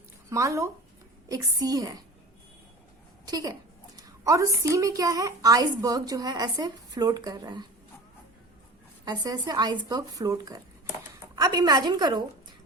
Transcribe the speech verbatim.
मान लो एक सी है, ठीक है, और उस सी में क्या है, आइसबर्ग जो है ऐसे फ्लोट कर रहा है, ऐसे ऐसे आइसबर्ग फ्लोट कर रहा है। अब इमेजिन करो